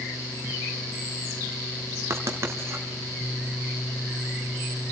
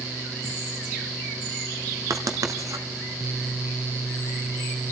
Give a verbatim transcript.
(no speech)